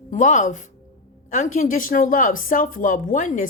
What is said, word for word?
love, unconditional love, self-love, oneness,